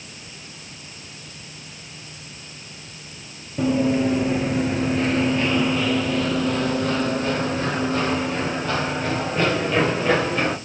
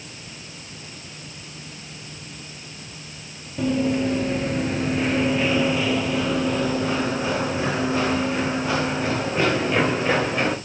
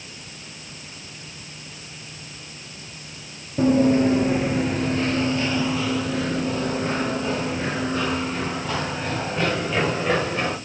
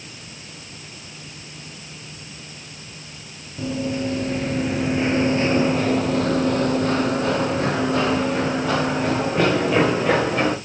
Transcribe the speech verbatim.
(no speech)